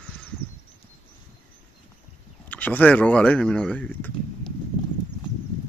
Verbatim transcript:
Se hace de rogar, eh, mira, veis, visto.